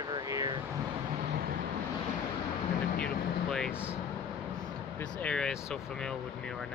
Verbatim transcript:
river here and a beautiful place. This area is so familiar with me right now.